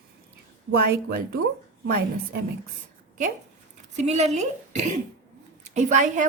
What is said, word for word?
y equal to minus mx. Okay. Similarly, if I have